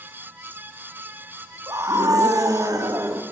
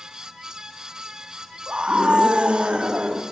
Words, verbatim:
(no speech)